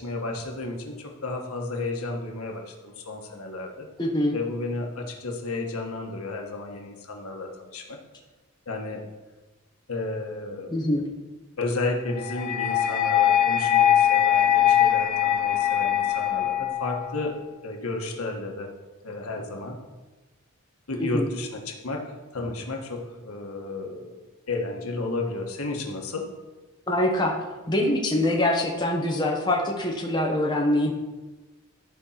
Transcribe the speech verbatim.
başladığım için çok daha fazla heyecan duymaya başladım son senelerde Hı hı. ve bu beni açıkçası heyecanlandırıyor her zaman yeni insanlarla tanışmak. Yani, eee, Hı hı. özellikle bizim gibi insanlarla konuşmayı seven, yeni şeyler tanımayı seven insanlarla da farklı, eee, görüşlerle de, eee, her zaman Hı hı. yurt dışına çıkmak, tanışmak çok, eee, eğlenceli olabiliyor. Senin için nasıl? Harika. Benim için de gerçekten güzel, farklı kültürler öğrenmeyi